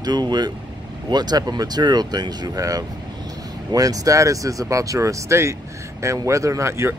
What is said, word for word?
do with what type of material things you have. When status is about your estate and whether or not you're